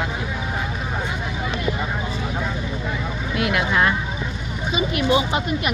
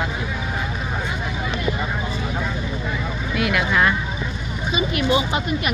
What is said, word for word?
นี่นะคะขึ้นกี่โมงก็ขึ้น